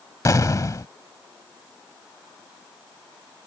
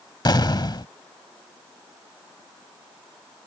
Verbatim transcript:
(no speech)